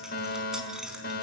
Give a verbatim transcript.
(no speech)